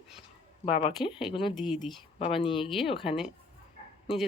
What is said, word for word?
বাবাকে এগুলো দিয়ে দিই, বাবা নিয়ে গিয়ে ওখানে নিজে